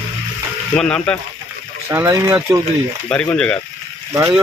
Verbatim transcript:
তোমার নামটা? সালাই মিয়া চৌধুরী। বাড়ি কোন জায়গা? বাড়ি